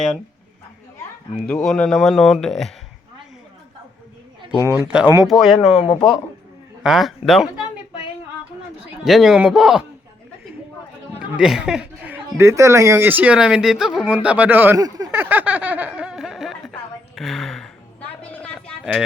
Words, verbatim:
Ayan. Doon na naman o. Pumunta. Umupo yan o. Umupo. Ha? Dong? Madami pa yan yung ako na. Yan yung umupo. Dito lang yung issue namin dito. Pumunta pa doon.